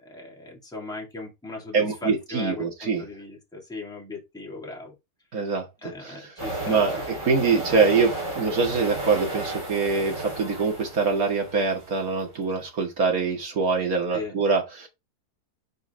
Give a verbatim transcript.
Ehm, insomma anche un una È un soddisfazione da obiettivo, quel punto sì. di vista. Sì, un obiettivo, bravo. Eh, Esatto. eh, ci sta. Ma e quindi cioè io non so se sei d'accordo, penso che il fatto di comunque stare all'aria aperta, alla natura, ascoltare i suoni della Sì. natura